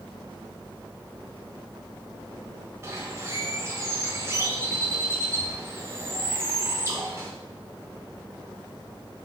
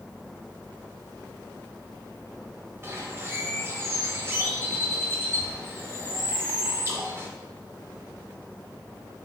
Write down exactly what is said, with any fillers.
(no speech)